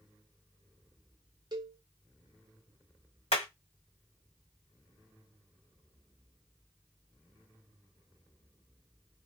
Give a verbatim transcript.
(no speech)